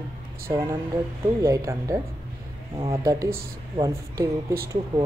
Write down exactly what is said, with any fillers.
seven hundred to eight hundred, uh, that is one hundred fifty rupees to